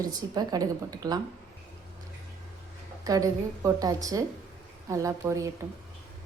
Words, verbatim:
இப்போ கடுகு போட்டுக்கலாம். கடுகு போட்டாச்சு, நல்லா பொரியட்டும்.